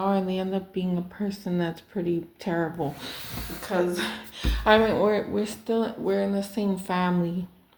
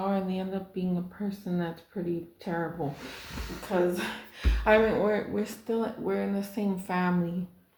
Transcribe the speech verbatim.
and they end up being a person that's pretty terrible, because I mean we're we're still we're in the same family,